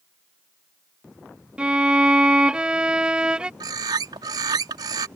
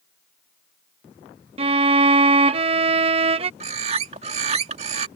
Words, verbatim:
(no speech)